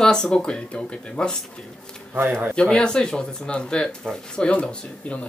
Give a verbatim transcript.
はすごく影響を受けてますっていう、はいはい、読みやすい小説なんで、はい、すごい読んでほしい、いろんな